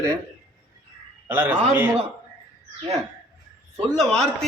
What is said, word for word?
நல்லா இருக்கு. ஆறுமுகம் சொல்ல வார்த்தை